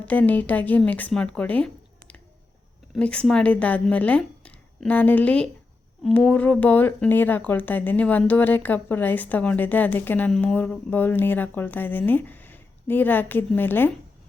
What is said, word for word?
ಮತ್ತು ನೀಟಾಗಿ ಮಿಕ್ಸ್ ಮಾಡಿಕೊಡಿ. ಮಿಕ್ಸ್ ಮಾಡಿದ್ದಾದಮೇಲೆ ನಾನಿಲ್ಲಿ ಮೂರು ಬೌಲ್ ನೀರು ಹಾಕ್ಕೊಳ್ತಾ ಇದ್ದೀನಿ. ಒಂದೂವರೆ ಕಪ್ ರೈಸ್ ತೊಗೊಂಡಿದ್ದೆ, ಅದಕ್ಕೆ ನಾನು ಮೂರು ಬೌಲ್ ನೀರು ಹಾಕ್ಕೊಳ್ತಾ ಇದ್ದೀನಿ. ನೀರು ಹಾಕಿದ ಮೇಲೆ